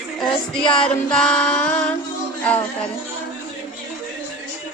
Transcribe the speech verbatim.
Öz diyarımdan. Al,